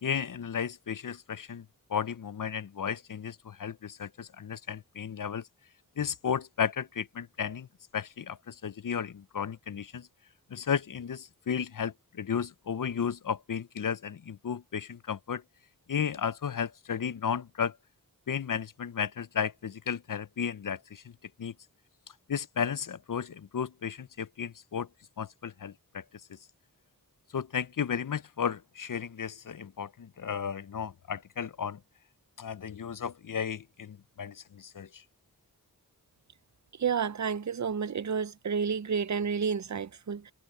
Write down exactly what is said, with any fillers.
A I analyzes facial expression, body movement, and voice changes to help researchers understand pain levels. This supports better treatment planning, especially after surgery or in chronic conditions. Research in this field helps reduce overuse of painkillers and improve patient comfort. A I also helps study non-drug pain management methods like physical therapy and relaxation techniques. This balanced approach improves patient safety and supports responsible health practices. So thank you very much for sharing this uh, important, uh, you know, article on uh, the use of A I in medicine research. Yeah, thank you so much. It was really great and really insightful.